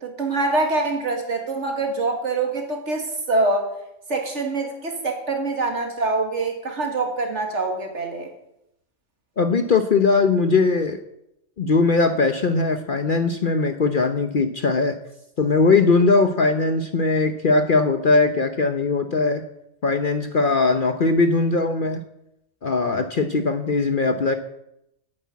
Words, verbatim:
तो तुम्हारा क्या इंटरेस्ट है? तुम अगर जॉब करोगे तो किस सेक्शन में, किस सेक्टर में जाना चाहोगे? कहाँ जॉब करना चाहोगे पहले? अभी तो फिलहाल मुझे जो मेरा पैशन है फाइनेंस में मेरे को जानने की इच्छा है। तो मैं वही ढूंढ रहा हूँ फाइनेंस में क्या क्या होता है क्या क्या नहीं होता है। फाइनेंस का नौकरी भी ढूंढ रहा हूँ मैं। आ, अच्छी अच्छी कंपनीज में अप्लाई